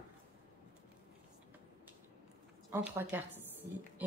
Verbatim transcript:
En trois cartes ici. Et